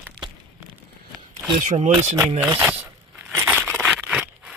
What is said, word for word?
just from loosening this.